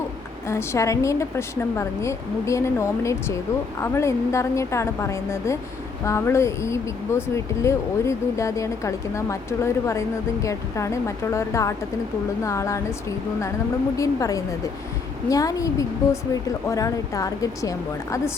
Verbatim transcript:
ശരണ്യൻ്റെ പ്രശ്നം പറഞ്ഞ് മുടിയനെ നോമിനേറ്റ് ചെയ്തു. അവൾ എന്തറിഞ്ഞിട്ടാണ് പറയുന്നത്, അവൾ ഈ ബിഗ് ബോസ് വീട്ടിൽ ഒരു ഇതുമില്ലാതെയാണ് കളിക്കുന്നത്, മറ്റുള്ളവർ പറയുന്നതും കേട്ടിട്ടാണ് മറ്റുള്ളവരുടെ ആട്ടത്തിന് തുള്ളുന്ന ആളാണ് ശ്രീതു എന്നാണ് നമ്മുടെ മുടിയൻ പറയുന്നത്. ഞാൻ ഈ ബിഗ് ബോസ് വീട്ടിൽ ഒരാളെ ടാർഗറ്റ് ചെയ്യാൻ പോവാണ്, അത്